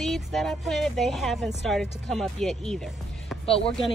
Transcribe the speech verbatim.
Seeds that I planted, they haven't started to come up yet either. But we're gonna